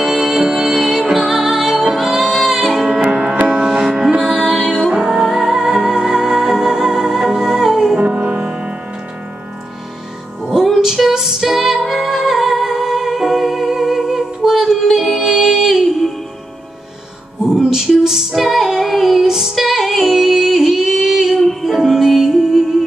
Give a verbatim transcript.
Won't you stay with me? Won't you stay, stay?